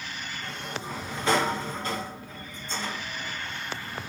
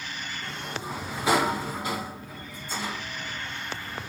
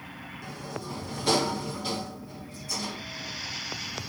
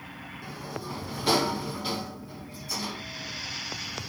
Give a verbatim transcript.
(no speech)